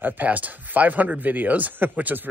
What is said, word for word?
I've passed five hundred videos, which is